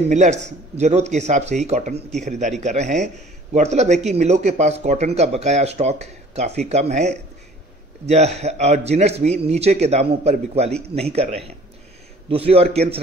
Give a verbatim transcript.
Millers जरूरत के हिसाब से ही कॉटन की खरीदारी कर रहे हैं। गौरतलब है कि मिलों के पास कॉटन का बकाया स्टॉक काफ़ी कम है और जिनर्स भी नीचे के दामों पर बिकवाली नहीं कर रहे हैं। दूसरी ओर केंद्र